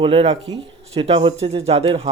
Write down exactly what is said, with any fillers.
বলে রাখি সেটা হচ্ছে যে যাদের